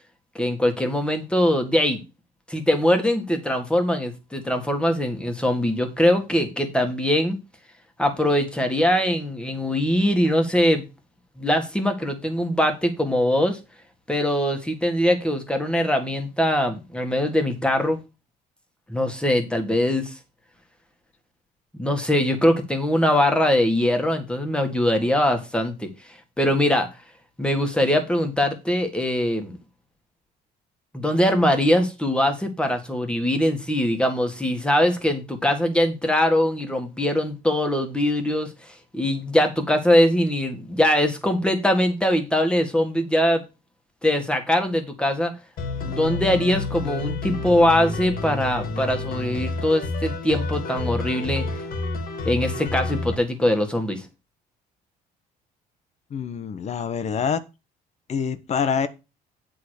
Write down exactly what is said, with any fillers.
que en cualquier momento, de ahí, si te muerden, te transforman, es- te transformas en, en zombie. Yo creo que, que también aprovecharía en, en huir y no sé, lástima que no tengo un bate como vos, pero sí tendría que buscar una herramienta, al menos de mi carro, no sé, tal vez. No sé, yo creo que tengo una barra de hierro, entonces me ayudaría bastante. Pero mira, me gustaría preguntarte, eh, ¿dónde armarías tu base para sobrevivir en sí? Digamos, si sabes que en tu casa ya entraron y rompieron todos los vidrios y ya tu casa es ini- ya es completamente habitable de zombies, ya te sacaron de tu casa, ¿dónde harías como un tipo base para, para sobrevivir todo este tiempo tan horrible? En este caso hipotético de los zombies. Mm, la verdad, eh, para